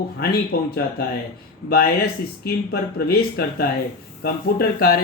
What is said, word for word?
हानि पहुंचाता है। वायरस स्किन पर प्रवेश करता है। कंप्यूटर कार्य